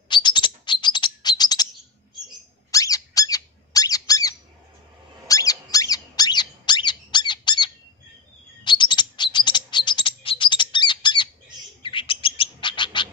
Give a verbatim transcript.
(no speech)